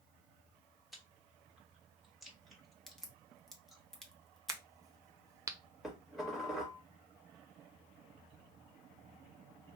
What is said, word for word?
(no speech)